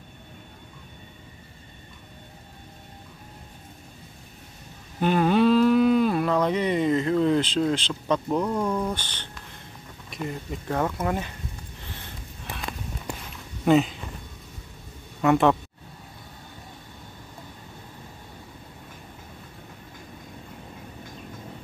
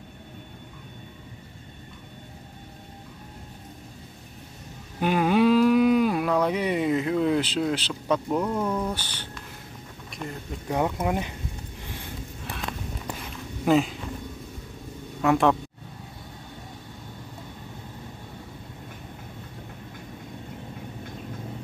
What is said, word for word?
Hmm, nah lagi, wih, sepat bos. Oke, balik galak makannya. Nih, mantap.